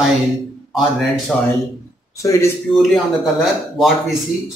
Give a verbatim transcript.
soil or red soil. So it is purely on the color what we see.